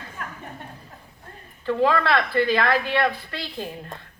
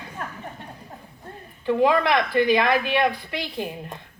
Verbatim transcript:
To warm up to the idea of speaking,